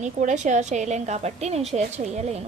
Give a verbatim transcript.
అన్నీ కూడా షేర్ చేయలేం కాబట్టి నేను షేర్ చేయలేను.